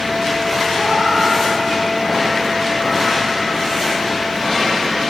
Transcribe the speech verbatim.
(no speech)